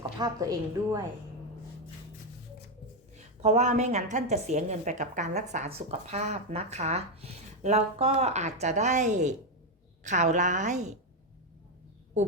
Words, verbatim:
สุขภาพตัวเองด้วยเพราะว่าไม่งั้นท่านจะเสียเงินไปกับการรักษาสุขภาพนะคะแล้วก็อาจจะได้ข่าวร้ายอุ